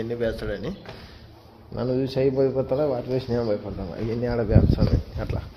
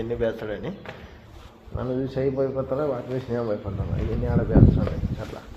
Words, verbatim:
ఎన్ని వేస్తాడని నన్ను చూసి అయిపోయిపోతారా వాటి వేసి నేను భయపడ్డాను అవన్నీ ఆడ వేస్తాను అట్లా